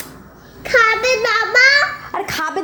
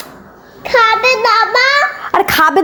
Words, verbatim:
খাবে বাবা আর খাবে